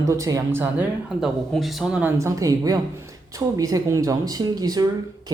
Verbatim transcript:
반도체 양산을 한다고 공시 선언한 상태이고요. 초미세 공정 신기술